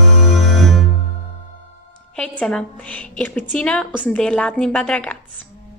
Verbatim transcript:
Hey zusammen, ich bin Sina aus dem Lehrladen in Bad Ragaz.